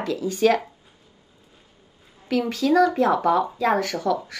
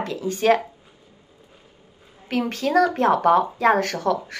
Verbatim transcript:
扁一些。饼皮呢比较薄，压的时候